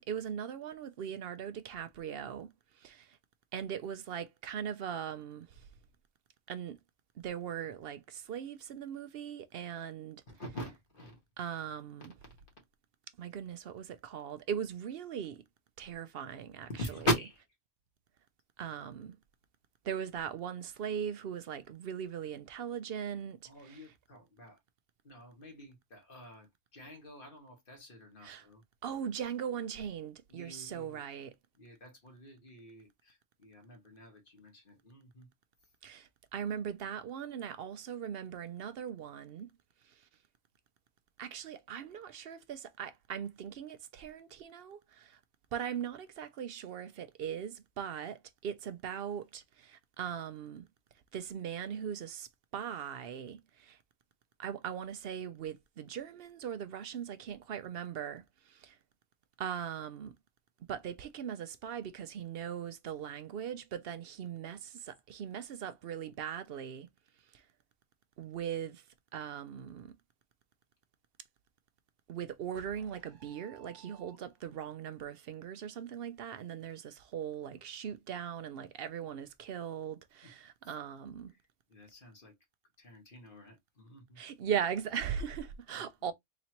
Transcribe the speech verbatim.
It was another one with Leonardo DiCaprio, and it was like kind of um, and there were like slaves in the movie, and um, my goodness, what was it called? It was really terrifying, actually. Um, there was that one slave who was like really, really intelligent. Oh, you're talking about, no, maybe the uh, Django. I don't know if that's it or not, though. Oh, Django Unchained. You're mm-hmm. so right. Yeah, that's what it is. Yeah, yeah, I remember now that you mention it. Mm-hmm. I remember that one, and I also remember another one. Actually, I'm not sure if this, I, I'm thinking it's Tarantino, but I'm not exactly sure if it is, but it's about um, this man who's a spy, I, I want to say with the Germans or the Russians, I can't quite remember. Um, but they pick him as a spy because he knows the language, but then he messes he messes up really badly with um, with ordering like a beer. Like he holds up the wrong number of fingers or something like that, and then there's this whole like shoot down, and like everyone is killed. Um, yeah, that sounds like Tarantino, right? Mm-hmm. Yeah, exactly.